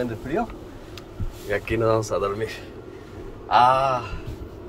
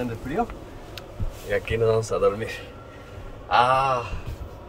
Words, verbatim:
¿De frío? Y aquí nos vamos a dormir. Ah,